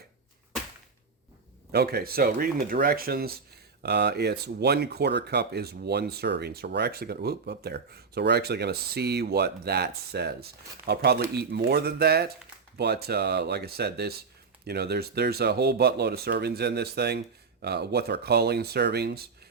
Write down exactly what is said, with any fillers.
Okay, so reading the directions, uh, it's one quarter cup is one serving. So we're actually going to, whoop, up there. So we're actually going to see what that says. I'll probably eat more than that, but uh, like I said, this, you know, there's there's a whole buttload of servings in this thing, uh, what they're calling servings.